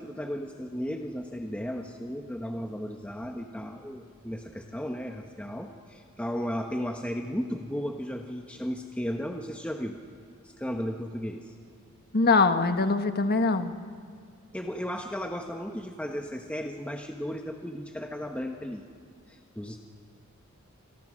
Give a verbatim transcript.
protagonistas negros na série dela, assim, para dar uma valorizada e tal, nessa questão, né, racial. Então, ela tem uma série muito boa que eu já vi, que chama Scandal. Não sei se você já viu. Escândalo em português. Não, ainda não vi também, não. Eu, eu acho que ela gosta muito de fazer essas séries em bastidores da política da Casa Branca ali. Os